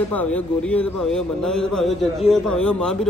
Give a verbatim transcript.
ਭਾਵੇਂ ਗੋਰੀ ਹੋਵੇ ਭਾਵੇਂ ਮੰਨਾ ਹੋਵੇ ਭਾਵੇਂ ਜੱਜੀ ਹੋਵੇ ਭਾਵੇਂ ਮਾਂ ਵੀ